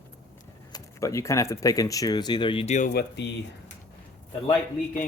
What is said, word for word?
But you kind of have to pick and choose. Either you deal with the, the light leaking